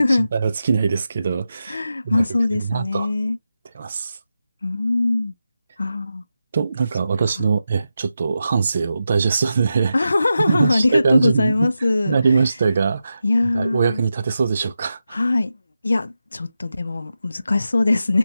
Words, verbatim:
心配は尽きないですけど、うままあくいくといいそうですなと思っね。ています。うん。ああ、と、なんかそっか。私の、え、ちょっと反省をダイジェストで ああ、ありしたがとうござい感じにます。なりましたが、いやなんかお役にー、立てそうでしょうか。はい。いや、ちょっとでも難しそうですね。